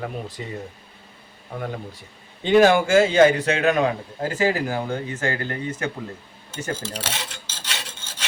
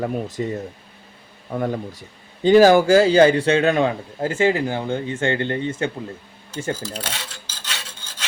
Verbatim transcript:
നല്ല മൂർച്ച ചെയ്തത് അത് നല്ല മൂർച്ച. ഇനി നമുക്ക് ഈ അരി സൈഡാണ് വേണ്ടത്. അരി സൈഡിന് നമ്മൾ ഈ സൈഡിൽ ഈ സ്റ്റെപ്പുണ്ട്, ഈ സ്റ്റെപ്പിൻ്റെ അവിടെ